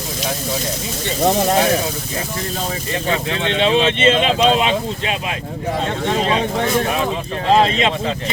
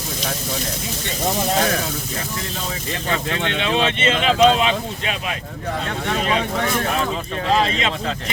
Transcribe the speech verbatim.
રૂપિયા